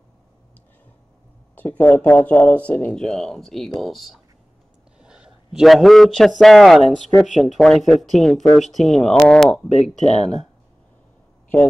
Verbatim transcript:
Two-color patch auto, Sidney Jones, Eagles. Jahu Chesson, inscription, twenty fifteen, first team, all Big Ten. Okay.